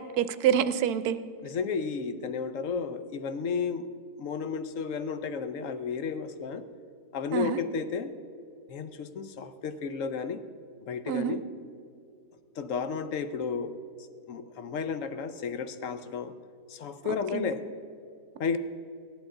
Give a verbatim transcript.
Experience ఏంటి? నిజంగా ఈ దాన్నేమంటారు? ఇవన్నీ మోనోమెంట్స్ ఇవన్నీ ఉంటాయి కదండీ! అవి వేరేవి అసల. అవన్నీ ఒక ఆహా! ఎత్తైతే, నేను చూసిన సాఫ్ట్‌వేర్ ఫీల్డ్‌లో గాని, బయట హుహు. గాని ఎంత దారుణం అంటే ఇప్పుడు స్ హ్మ్. అమ్మాయిలండి అక్కడ సిగరెట్స్ కాల్చడం. Software okay. అమ్మాయిలే. పైగా